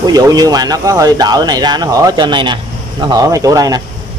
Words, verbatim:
Ví dụ như mà nó có hơi đỡ này ra, nó hở ở trên này nè, nó hở ngay chỗ đây nè,